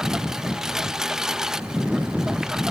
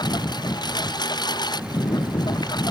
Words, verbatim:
(no speech)